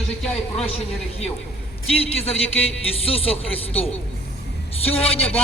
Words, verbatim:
життя і прощення гріхів тільки завдяки Ісусу Христу. Сьогодні